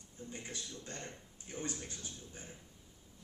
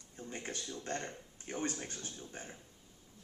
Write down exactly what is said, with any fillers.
He'll make us feel better. He always makes us feel better.